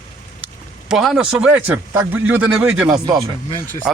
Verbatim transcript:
Погано, що вечір, так люди не вийдуть нас, добре.